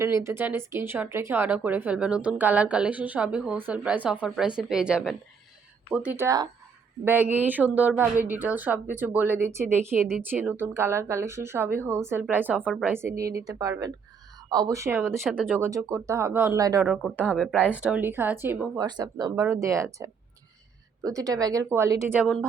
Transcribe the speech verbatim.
প্রোডাক্টটা নিতে চান স্ক্রিনশট রেখে অর্ডার করে ফেলবেন। নতুন কালার কালেকশন সবই হোলসেল প্রাইস অফার প্রাইসে পেয়ে যাবেন। প্রতিটা ব্যাগেই সুন্দরভাবে ডিটেলস সব কিছু বলে দিচ্ছি, দেখিয়ে দিচ্ছি। নতুন কালার কালেকশন সবই হোলসেল প্রাইস অফার প্রাইসে নিয়ে নিতে পারবেন। অবশ্যই আমাদের সাথে যোগাযোগ করতে হবে, অনলাইন অর্ডার করতে হবে। প্রাইসটাও লেখা আছে, ইমো হোয়াটসঅ্যাপ নাম্বারও দেওয়া আছে। প্রতিটা ব্যাগের কোয়ালিটি যেমন